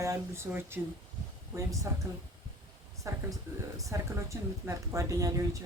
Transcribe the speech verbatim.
ያሉ ሰዎችን ወይም ሰርክል ሰርክሎችን የምትመርጥ ጓደኛ ሊሆን ይችላል።